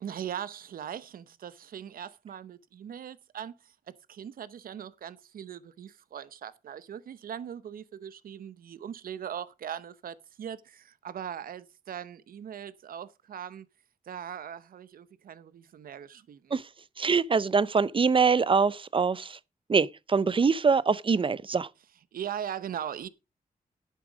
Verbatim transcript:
Na ja, schleichend. Das fing erst mal mit E-Mails an. Als Kind hatte ich ja noch ganz viele Brieffreundschaften. Da habe ich wirklich lange Briefe geschrieben, die Umschläge auch gerne verziert. Aber als dann E-Mails aufkamen, da, äh, habe ich irgendwie keine Briefe mehr geschrieben. Also, dann von E-Mail auf auf ne, von Briefe auf E-Mail, so. Ja, ja, genau. I